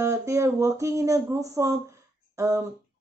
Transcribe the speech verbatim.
uh, they are working in a group form. Um,